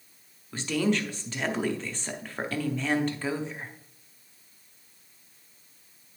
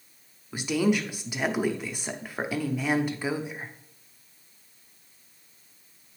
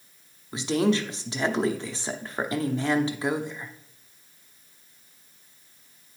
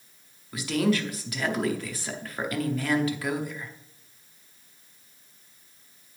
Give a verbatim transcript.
It was dangerous, deadly, they said, for any man to go there.